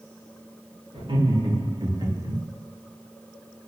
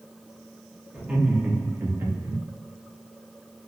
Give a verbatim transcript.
(no speech)